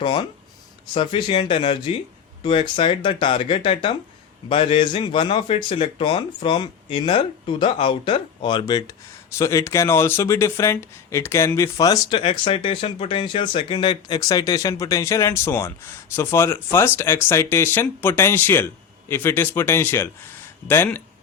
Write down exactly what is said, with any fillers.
electron sufficient energy to excite the target atom by raising one of its electron from inner to the outer orbit. So it can also be different. It can be first excitation potential, second excitation potential, and so on. So for first excitation potential, if it is potential, then